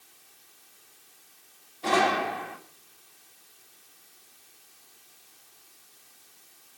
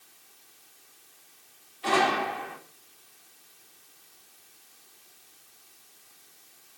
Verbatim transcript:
(no speech)